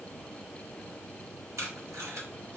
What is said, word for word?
(no speech)